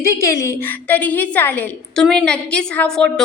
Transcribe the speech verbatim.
केली तरीही चालेल. तुम्ही नक्कीच हा फोटो